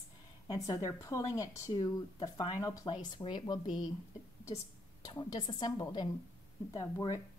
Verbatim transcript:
And so they're pulling it to the final place where it will be just disassembled and the